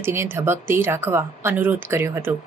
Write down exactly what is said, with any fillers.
તેને ધબકતી રાખવા અનુરોધ કર્યો હતો.